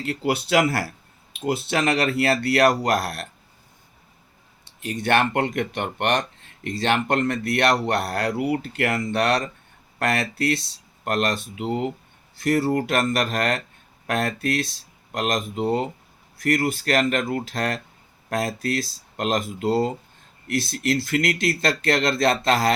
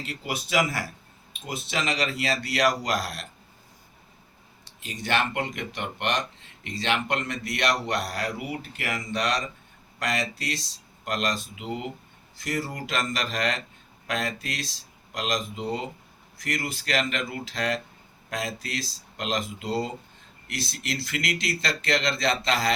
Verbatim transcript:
कि क्वेश्चन है, क्वेश्चन अगर यहाँ दिया हुआ है एग्जाम्पल के तौर पर, एग्जाम्पल में दिया हुआ है रूट के अंदर पैंतीस प्लस दो, फिर रूट अंदर है पैंतीस प्लस दो, फिर उसके अंदर रूट है पैंतीस प्लस दो, इस इन्फिनिटी तक के अगर जाता है